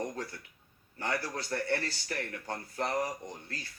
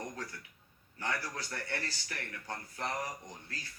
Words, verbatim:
or withered, neither was there any stain upon flower or leaf